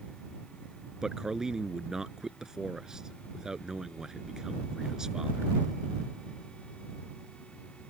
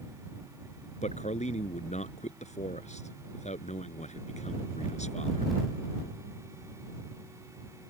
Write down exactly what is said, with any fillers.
But Carlini would not quit the forest without knowing what had become of Rita's father.